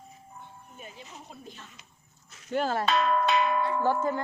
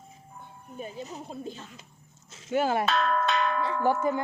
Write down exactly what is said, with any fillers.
เหลือยายพงคนเดียวเรื่องอะไรรถใช่ไหม